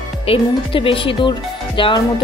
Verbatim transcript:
এই মুহূর্তে বেশি দূর যাওয়ার মতো